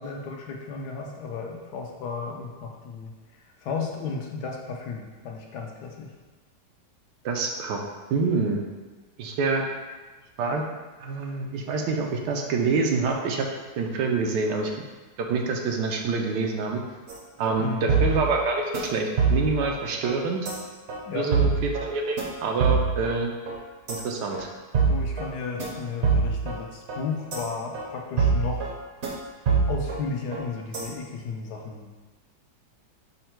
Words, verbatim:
deutsche Lektüren gehasst, aber Faust war und noch die Faust und das Parfüm fand ich ganz klassisch. Das Parfüm. Ich, äh, ich war, äh, ich weiß nicht, ob ich das gelesen habe. Ich habe den Film gesehen, aber ich glaube nicht, dass wir es in der Schule gelesen haben. Ähm, der Film war aber gar nicht so schlecht. Minimal verstörend für ja. so einen vierzehnjährigen, aber äh, interessant. Oh, ich kann dir, ich kann dir berichten, das Buch war praktisch noch ausführlicher in so diese ekligen Sachen